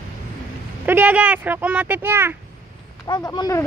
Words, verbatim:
Itu dia guys lokomotifnya. Oh, agak mundur.